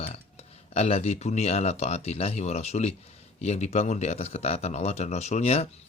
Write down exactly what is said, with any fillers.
alladzi buniya ala ta'atillahi wa rasulih, yang dibangun di atas ketaatan Allah dan Rasulnya,